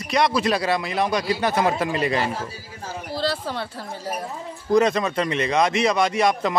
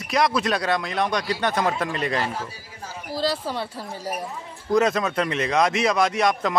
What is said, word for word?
क्या कुछ लग रहा है, महिलाओं का कितना समर्थन मिलेगा इनको? पूरा समर्थन मिलेगा। पूरा समर्थन मिलेगा। आधी आबादी आप तमाम